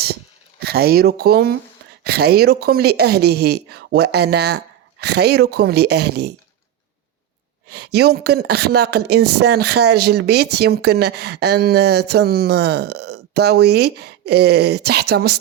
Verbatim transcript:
خيركم خيركم لأهله وأنا خيركم لأهلي. يمكن أخلاق الإنسان خارج البيت يمكن أن تنطوي تحت